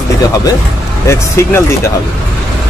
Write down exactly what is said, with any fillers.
দিতে হবে, এক সিগন্যাল দিতে হবে।